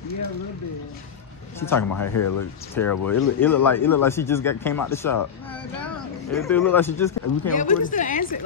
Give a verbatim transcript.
Yeah, a little bit. She talking about her hair looks terrible. It look, it look like it look like she just got came out the shop. No, it don't. It do look like she just. We can't yeah, we can still answer.